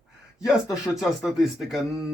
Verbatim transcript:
Ясно, що ця статистика